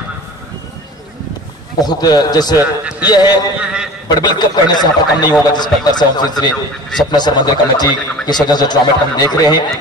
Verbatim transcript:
बहुत जैसे ये है बड़बिल कप करने से यहाँ पर कम नहीं होगा, जिस पर सपना सर मंदिर कमेटी की वजह से टूर्नामेंट हम देख रहे हैं।